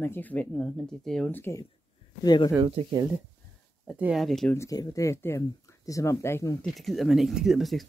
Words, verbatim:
Man kan ikke forvente noget, men det, det er ondskab. Det vil jeg godt have lov til at kalde det. Og det er virkelig ondskab, og det, det, er, det er som om, der er ikke nogen, det, det gider man ikke, det gider man slet